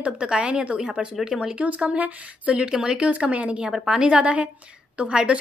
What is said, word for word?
तब तक आया नहीं है, तो यहाँ पर सोल्यूट के मॉलिक्यूल्स कम है। सोल्यूट के मॉलिक्यूल्स कम है यानी कि यहाँ पर पानी ज़्यादा है, तो हाइड्रोजन